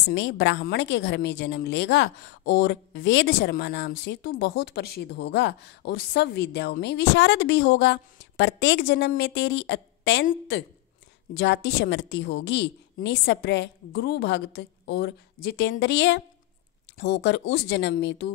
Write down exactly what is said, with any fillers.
में ब्राह्मण के घर में जन्म लेगा और वेद शर्मा नाम से तू बहुत प्रसिद्ध होगा और सब विद्याओं में विशारद भी होगा। प्रत्येक जन्म में तेरी अत्यंत जाति समृद्धि होगी। निष्प्रय गुरु भक्त और जितेंद्रिय होकर उस जन्म में तू